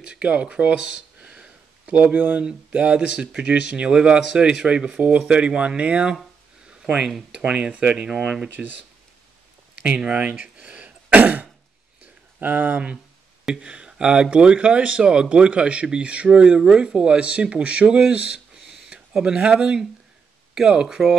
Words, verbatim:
to go across. Globulin, uh, this is produced in your liver, thirty-three before, thirty-one now, between twenty and thirty-nine, which is in range. um, uh, glucose, so glucose should be through the roof. All those simple sugars I've been having, go across.